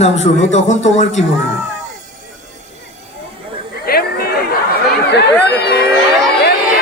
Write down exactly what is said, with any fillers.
নাম শোনো তখন তোমার কি মনে হয়?